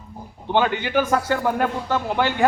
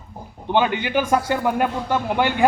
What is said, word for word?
तुम्हाला डिजिटल साक्षर बनण्यापुरता मोबाईल घ्या.